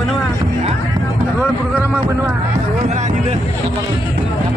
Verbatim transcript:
Benua. Benua program mah benua.